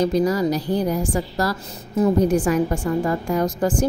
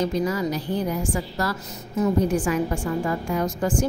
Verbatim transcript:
बिना नहीं रह सकता, वो भी डिज़ाइन पसंद आता है उसका।